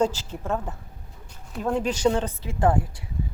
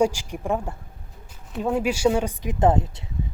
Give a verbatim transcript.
точки, правда? І вони більше не розквітають.